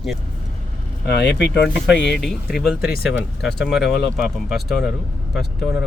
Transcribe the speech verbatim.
AP twenty five AD triple three seven customer ఎవరో పాపం first owner first owner